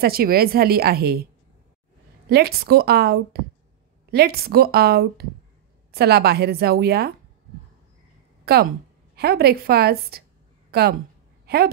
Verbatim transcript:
ची वेळ झाली आहे. Let's go out. Let's go out. चला बाहेर जाऊया. कम हॅव ब्रेकफास्ट. कम